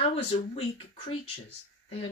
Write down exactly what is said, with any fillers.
Ours are weak creatures. They are